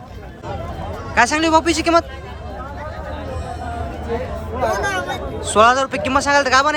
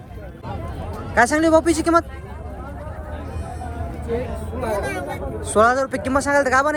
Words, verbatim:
काय सांगली पप्पीची किंमत? सोळा हजार रुपये किंमत सांगाल तर का